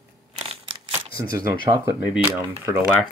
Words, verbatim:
Since there's no chocolate, maybe um, for the lactose